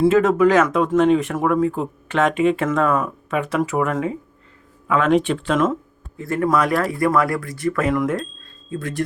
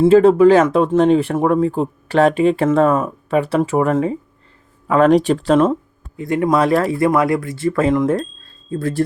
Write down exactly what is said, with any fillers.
ఉండే డబ్బులు ఎంత అవుతుందనే విషయం కూడా మీకు క్లారిటీగా కింద పెడతాను చూడండి, అలానే చెప్తాను. ఇదండి మాల్యా, ఇదే మాల్యా బ్రిడ్జి పైన ఉంది. ఈ బ్రిడ్జి